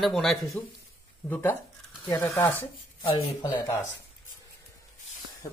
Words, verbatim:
বনাই থৈছো দুটা ইয়াত এটা আছে আৰু এইফালে এটা আছে